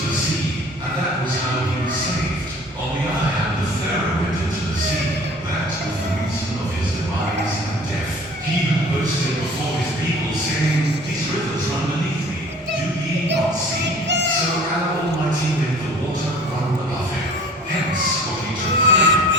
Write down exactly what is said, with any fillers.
the sea, and that was how he was saved. On the other hand, the Pharaoh went into the sea. That was the reason of his demise and death. He who boasted before his people, saying, "These rivers run beneath me. Do ye not see?" So our Almighty made the water run above him. Hence what he took credit